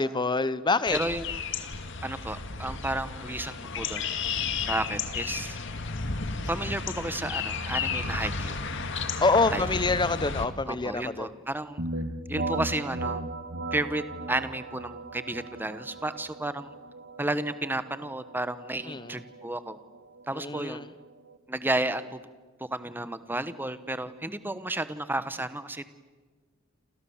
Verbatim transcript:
Possible. Bakit? Pero yung, ano po, ang parang reason po po doon, bakit is, familiar po ba kayo sa ano, anime na Haikyuu? Oo, Haikyuu. Familiar ako doon. Oo, familiar Opo, ako doon. Parang, yun po kasi yung ano, favorite anime po ng kaibigan ko dahil. So, pa, so parang, palagi niyang pinapanood, parang nai-intrigue po ako. Tapos po yun, Mm. nagyayaan po, po kami na mag-volleyball, pero hindi po ako masyado nakakasama kasi